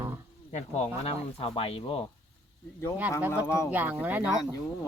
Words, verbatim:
ยัดของมานำชาวใบบ่โยกฟังเราเว้าอย่างแล้วเนาะ